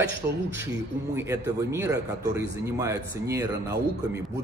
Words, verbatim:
Что лучшие умы этого мира, которые занимаются нейронауками, будут